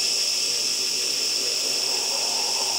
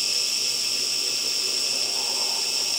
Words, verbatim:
(no speech)